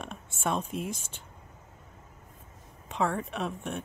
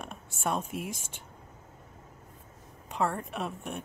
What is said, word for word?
southeast part of the